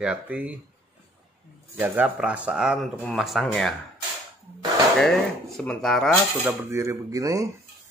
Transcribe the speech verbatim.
hati-hati, jaga perasaan untuk memasangnya. Oke, sementara sudah berdiri begini,